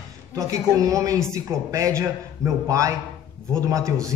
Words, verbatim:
Tô aqui com um homem enciclopédia, meu pai, vô do Mateuzinho.